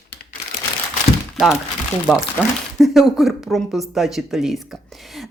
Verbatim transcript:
Так, ковбаска. Укрпромпоста італійська.